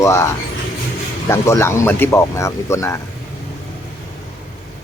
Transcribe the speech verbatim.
ว่าดังตัวหลังเหมือนที่บอกนะครับมีตัวหน้า